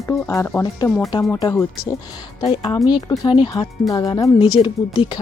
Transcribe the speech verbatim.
আর অনেকটা মোটা মোটা হচ্ছে, তাই আমি একটুখানি হাত লাগালাম নিজের বুদ্ধি